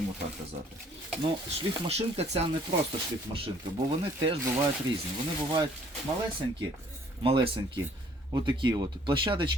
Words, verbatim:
так казати. Ну, шліфмашинка ця не просто шліфмашинка, бо вони теж бувають різні. Вони бувають малесенькі, малесенькі, отакі от площадочки.